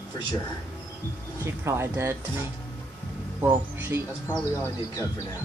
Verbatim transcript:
For sure. She's probably dead to me. Well, she... That's probably all I need to cut for now.